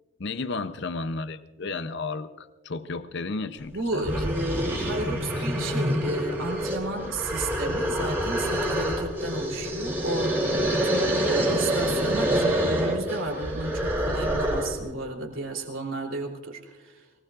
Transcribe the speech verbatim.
Ne gibi antrenmanlar yapılıyor? Yani ağırlık çok yok dedin ya çünkü. Bu Hyrox şey, e, antrenman sistemi zaten sekiz hareketten oluşuyor. O istasyonlar bizim önümüzde var. Bundan çok kolay bulamazsın bu arada. Diğer salonlarda yoktur.